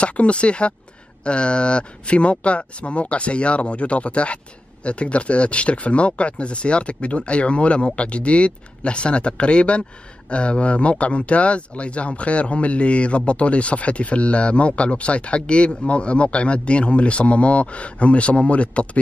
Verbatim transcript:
أنصحكم نصيحة، في موقع اسمه موقع سيارة موجود رابطه تحت، تقدر تشترك في الموقع تنزل سيارتك بدون أي عمولة. موقع جديد له سنة تقريبا، موقع ممتاز الله يجزاهم خير. هم اللي ضبطوا لي صفحتي في الموقع، الويب سايت حقي موقع عماد الدين هم اللي صمموه، هم اللي صمموا لي التطبيق.